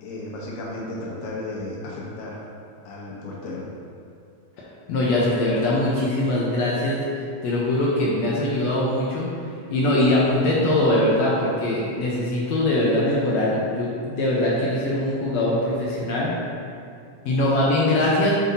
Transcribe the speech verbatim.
eh, básicamente tratar de afectar al portero. No, Yasser, de verdad, muchísimas gracias. Te lo juro que me has ayudado mucho. Y no, y apunté todo, de verdad, porque necesito de verdad mejorar. Yo de verdad quiero ser un jugador profesional. Y no, más bien gracias